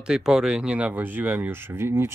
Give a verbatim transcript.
Do tej pory nie nawoziłem już nic